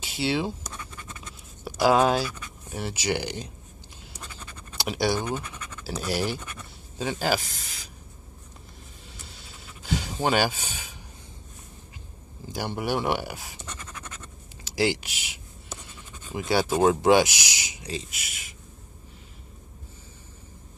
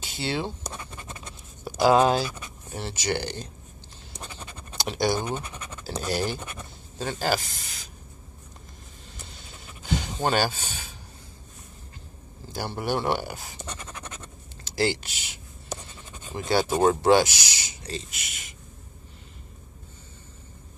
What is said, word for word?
Q, the I, and a J, an O, an A, then an F. One F. Down below, no F. H. We got the word brush, H.